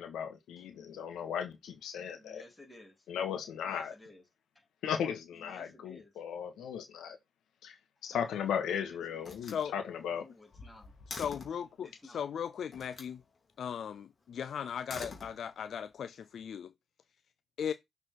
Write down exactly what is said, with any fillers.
about heathens. I don't know why you keep saying that. Yes, it is. No, it's not. Yes, it is. No, it's not, yes, it goofball. Is. No, it's not. It's talking about Israel. What so, are you talking about? No, it's not. So real quick, so real quick, Mackie, um, Johanna, I got a, I got, I got a question for you. It